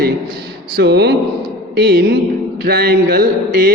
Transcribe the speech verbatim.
So in triangle A